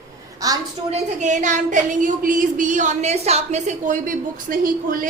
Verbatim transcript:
And students, again I am telling you, please be honest. आप में से कोई भी बुक्स नहीं खोले